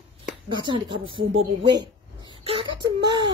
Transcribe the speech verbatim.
Ngachandi kabufumbo buwe. Kakati ma